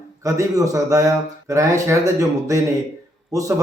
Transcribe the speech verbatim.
ਕਦੀ ਵੀ ਹੋ ਸਕਦਾ ਆ। ਰਾਏ ਸ਼ਹਿਰ ਦੇ ਜੋ ਮੁੱਦੇ ਨੇ ਉਸ